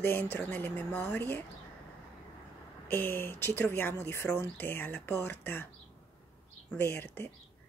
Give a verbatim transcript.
dentro nelle memorie e ci troviamo di fronte alla porta verde